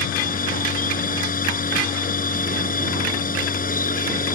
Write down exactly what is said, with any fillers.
(no speech)